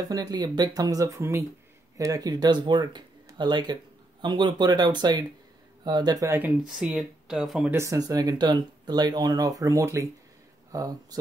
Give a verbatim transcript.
Definitely a big thumbs up from me. It actually does work. I like it. I'm going to put it outside. Uh, that way I can see it uh, from a distance, and I can turn the light on and off remotely. Uh, so